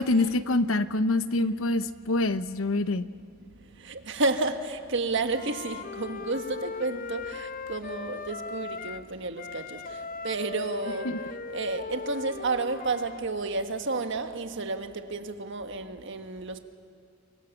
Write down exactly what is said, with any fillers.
Tienes que contar con más tiempo después, yo veré. Claro que sí, con gusto te cuento cómo descubrí que me ponía los cachos. Pero eh, entonces ahora me pasa que voy a esa zona y solamente pienso como en, en los